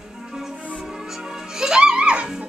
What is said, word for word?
(no speech)